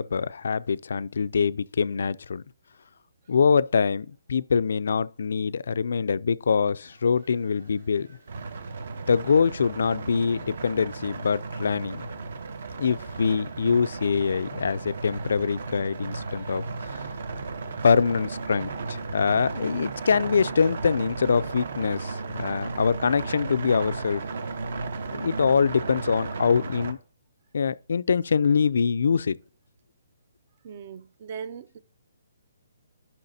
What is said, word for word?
uh, habits until they become natural. Over time, people may not need a reminder because routine will be built. The goal should not be dependency but planning. If we use A I as a temporary guide instead of permanent strength, uh, it can be a strength and instead of weakness. Uh, our connection to be ourselves. It all depends on how in, uh, intentionally we use it. Hmm. Then